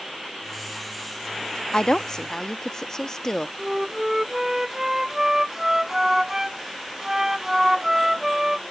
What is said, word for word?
I don't see how you could sit so still.